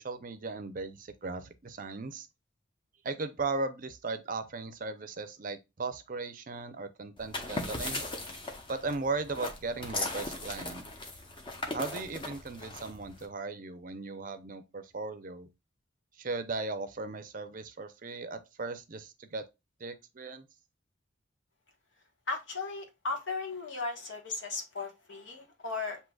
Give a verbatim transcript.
social media and basic graphic designs, I could probably start offering services like post creation or content scheduling, but I'm worried about getting my first client. How do you even convince someone to hire you when you have no portfolio? Should I offer my service for free at first just to get the experience? Actually, offering your services for free or